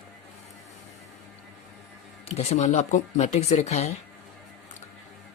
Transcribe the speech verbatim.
जैसे मान लो आपको मैट्रिक्स रेखा है,